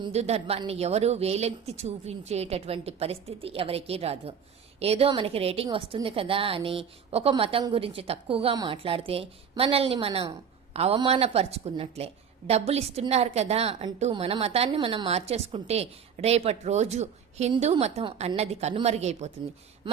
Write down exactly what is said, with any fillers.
హిందూ ధర్మాన్ని ఎవరు వేలెత్తి చూపించేటటువంటి పరిస్థితి ఎవరికీ రాదు. ఏదో మనకి రేటింగ్ వస్తుంది కదా అని ఒక మతం గురించి తక్కువగా మాట్లాడితే మనల్ని మనం అవమానపరుచుకున్నట్లే. డబ్బులు ఇస్తున్నారు కదా అంటూ మన మతాన్ని మనం మార్చేసుకుంటే రేపటి రోజు హిందూ మతం అన్నది కనుమరుగైపోతుంది.